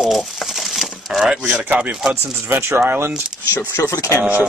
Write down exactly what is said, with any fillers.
Oh. Alright, we got a copy of Hudson's Adventure Island. Show, show it for the camera. Uh, show